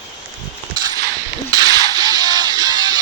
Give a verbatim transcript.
(no speech)